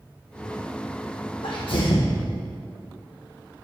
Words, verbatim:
(no speech)